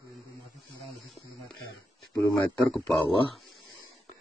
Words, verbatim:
sepuluh meter ke bawah.